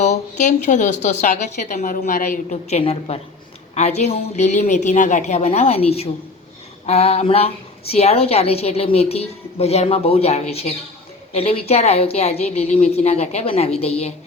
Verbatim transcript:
તો કેમ છો દોસ્તો, સ્વાગત છે તમારું મારા યુટ્યુબ ચેનલ પર। આજે હું લીલી મેથીના ગાંઠિયા બનાવવાની છું। આ હમણાં શિયાળો ચાલે છે એટલે મેથી બજારમાં બહુ જ આવે છે, એટલે વિચાર આવ્યો કે આજે લીલી મેથીના ગાંઠિયા બનાવી દઈએ।